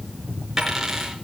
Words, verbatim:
(no speech)